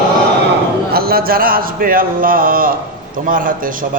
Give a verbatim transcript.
আল্লাহ যারা আসবে আল্লাহ তোমার হাতে সবাই